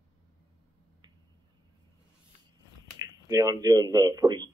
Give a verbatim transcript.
Yeah, I'm doing uh, pretty